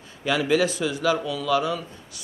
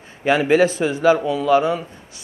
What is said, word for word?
Yəni, belə sözlər onların